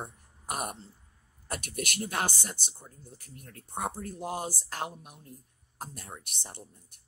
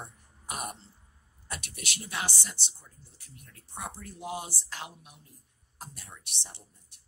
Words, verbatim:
um, a division of assets according to the community property laws, alimony, a marriage settlement.